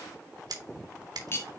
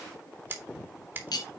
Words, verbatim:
(no speech)